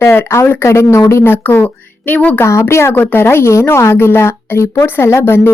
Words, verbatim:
Doctor ಅವಳ ಕಡೆಗೆ ನೋಡಿ ನಕ್ಕು, ನೀವು ಗಾಬರಿ ಆಗೋ ತರ ಏನೂ ಆಗಿಲ್ಲ, ರಿಪೋರ್ಟ್ಸ್ ಎಲ್ಲ ಬಂದಿದೆ.